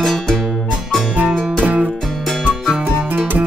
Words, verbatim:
(no speech)